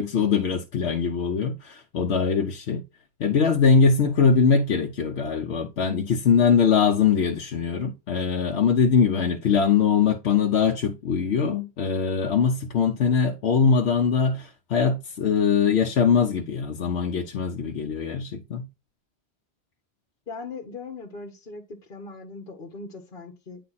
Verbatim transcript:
Yoksa o da biraz plan gibi oluyor. O da ayrı bir şey. Ya biraz dengesini kurabilmek gerekiyor galiba. Ben ikisinden de lazım diye düşünüyorum. Ee, ama dediğim gibi hani planlı olmak bana daha çok uyuyor. Ee, ama spontane olmadan da hayat e, yaşanmaz gibi ya. Zaman geçmez gibi geliyor gerçekten. Yani diyorum ya böyle sürekli plan halinde olunca sanki